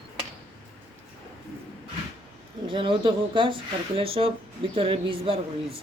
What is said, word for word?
যেন তো ফোকাস তারপরে সব ভিতরের বীজ বার করে দিয়েছে।